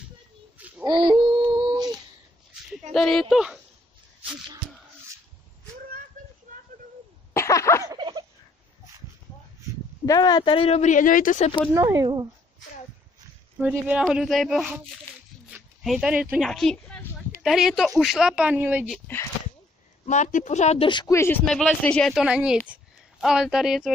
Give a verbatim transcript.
Oh, dari itu. Dávaj, tady dobrý, a dívejte se pod nohy, jo. No, kdyby náhodou tady byl... Hej, tady je to nějaký... Tady je to ušlapaný, lidi. Marty pořád držkuje, že jsme vlezli, že je to na nic. Ale tady je to